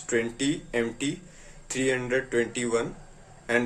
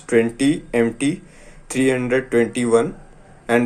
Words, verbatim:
twenty M T three hundred twenty-one and